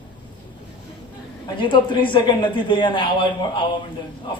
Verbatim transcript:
હજી તો ત્રીસ સેકન્ડ નથી થઈ અને આવા આવવા માંડે.